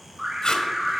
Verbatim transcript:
(no speech)